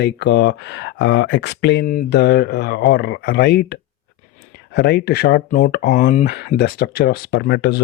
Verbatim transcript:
like uh, uh, explain the uh, or write write a short note on the structure of spermatozoa